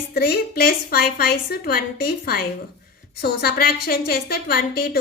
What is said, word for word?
three plus five fives twenty-five. So subtraction చేస్తే twenty two